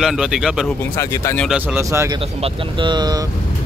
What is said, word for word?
sembilan dua tiga berhubung sagitannya udah selesai, kita sempatkan ke